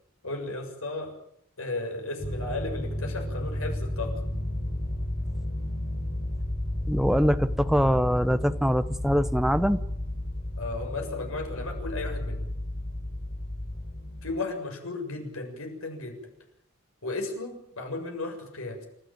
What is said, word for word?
قول لي يا اسطى. آه، اسم العالم اللي اكتشف قانون حفظ الطاقة. لو قال لك الطاقة لا تفنى ولا تستحدث من عدم. آه، هم اصلا مجموعة علماء، قول أي واحد منهم. في واحد مشهور جدا جدا جدا، واسمه معمول منه وحدة قياس.